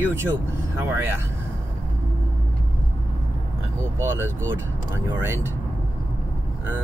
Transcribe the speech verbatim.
YouTube, how are ya? I hope all is good on your end.